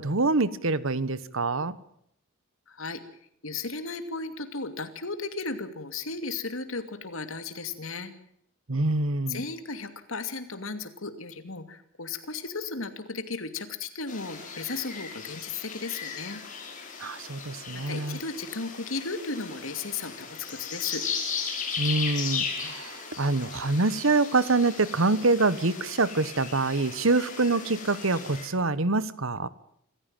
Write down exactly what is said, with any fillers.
どう見つければいいんですか？はい。譲れないポイントと妥協できる部分を整理するということが大事ですね。うーん。全員がひゃくパーセント満足よりも、こう少しずつ納得できる着地点を目指す方が現実的ですよね。あ、そうですまた一ね。度時間を区切るというのも冷静さを保つコツです。うーん。あの、話し合いを重ねて関係がギクシャクした場合、修復のきっかけやコツはありますか？